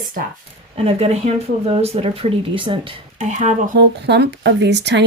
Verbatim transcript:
stuff. And I've got a handful of those that are pretty decent. I have a whole clump of these tiny